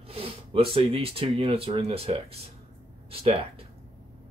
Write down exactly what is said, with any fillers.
Let's say these two units are in this hex, stacked.